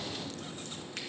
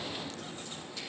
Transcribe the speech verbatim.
(no speech)